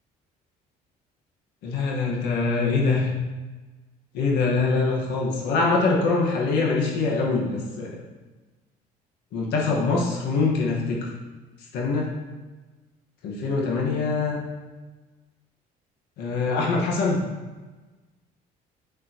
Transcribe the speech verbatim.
لا ده انت ايه ده؟ ايه ده؟ لا لا لا خالص. وانا عامه الكره المحليه ماليش فيها قوي، بس منتخب مصر ممكن افتكره. استنى. في ألفين وتمانية. آه، احمد حسن.